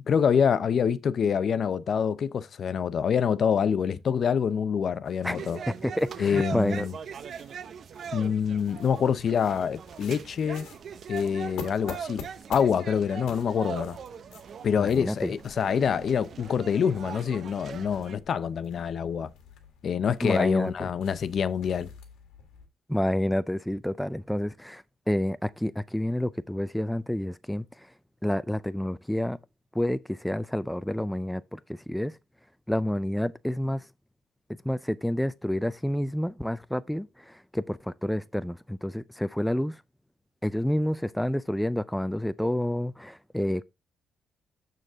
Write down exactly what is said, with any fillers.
Creo que había, había visto que habían agotado, ¿qué cosas habían agotado? Habían agotado algo, el stock de algo en un lugar habían agotado. Bueno, Em, mm, no me acuerdo si era leche, eh, algo así. Agua creo que era, no, no me acuerdo la verdad. Pero eres, imagínate. eh, o sea, era, era un corte de luz nomás, no sé, no, no, no estaba contaminada el agua. Eh, no es que había una, Imagínate. una sequía mundial. Imagínate, sí, total. Entonces, eh, aquí, aquí viene lo que tú decías antes y es que la, la tecnología puede que sea el salvador de la humanidad, porque si ves, la humanidad es más, es más, se tiende a destruir a sí misma más rápido que por factores externos. Entonces, se fue la luz, ellos mismos se estaban destruyendo, acabándose todo, eh,